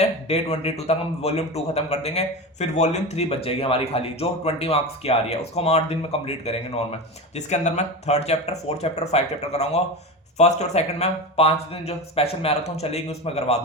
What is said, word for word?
Day twenty two तक हम volume two खत्म कर देंगे, फिर वॉल्यूम थ्री बच जाएगी हमारी खाली, जो ट्वेंटी मार्क्स की आ रही है, उसको हम आठ दिन में कंप्लीट करेंगे नॉर्मल, जिसके अंदर मैं third chapter, fourth chapter, five chapter कराऊंगा। फर्स्ट और सेकंड में पांच दिन जो स्पेशल मैराथन चलेगी उसमें करवा